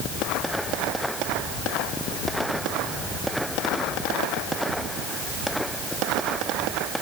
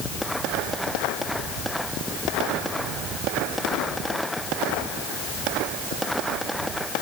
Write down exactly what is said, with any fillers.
(no speech)